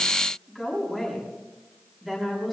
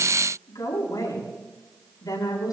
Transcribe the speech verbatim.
Go away. Then I will